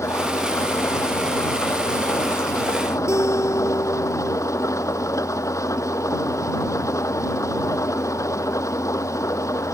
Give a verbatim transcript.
(no speech)